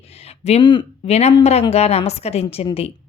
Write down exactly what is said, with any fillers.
Vim వినమ్రంగా నమస్కరించింది.